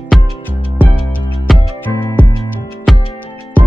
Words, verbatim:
(no speech)